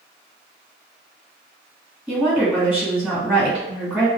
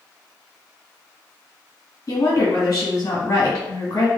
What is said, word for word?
He wondered whether she was not right, and regretted